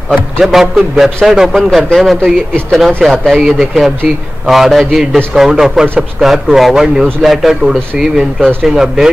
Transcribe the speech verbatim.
अब जब आप कोई वेबसाइट ओपन करते हैं ना तो ये इस तरह से आता है। ये देखें अब जी आ रहा है जी, discount offer, subscribe to our newsletter to receive interesting update.